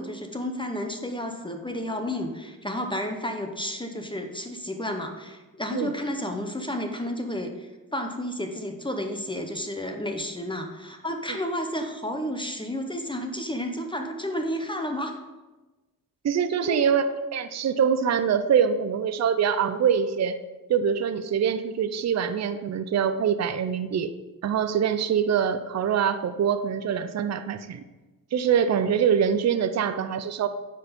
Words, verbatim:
就是中餐难吃的要死，贵的要命，然后白人饭又吃就是吃不习惯嘛，然后就对，看到小红书上面他们就会放出一些自己做的一些就是美食嘛，啊，看着哇塞，好有食欲，我在想这些人做饭都这么厉害了吗？其实就是因为外面吃中餐的费用可能会稍微比较昂贵一些，就比如说你随便出去吃一碗面，可能就要快一百人民币，然后随便吃一个烤肉啊、火锅，可能就两三百块钱，就是感觉这个人均的价格还是稍